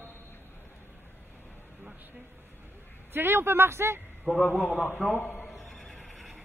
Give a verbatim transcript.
Marcher. Thierry, on peut marcher? Qu'on va voir en marchant.